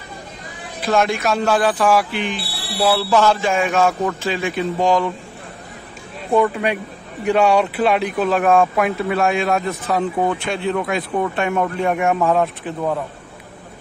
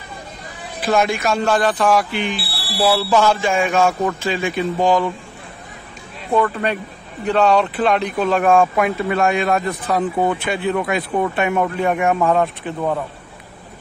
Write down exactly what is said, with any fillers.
खिलाड़ी का अंदाजा था कि बॉल बाहर जाएगा कोर्ट से, लेकिन बॉल कोर्ट में गिरा और खिलाड़ी को लगा। पॉइंट मिला ये राजस्थान को। छह जीरो का स्कोर। टाइम आउट लिया गया महाराष्ट्र के द्वारा।